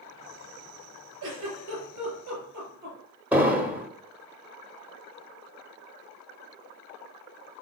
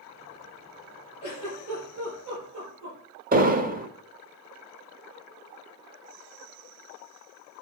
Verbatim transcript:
(no speech)